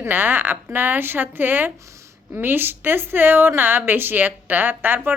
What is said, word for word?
না, আপনার সাথে মিশতেছেও না বেশি একটা, তারপর